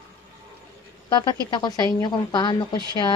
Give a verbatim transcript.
papakita ko sa inyo kung paano ko siya